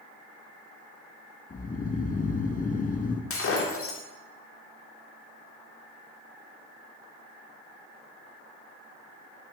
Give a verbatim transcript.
(no speech)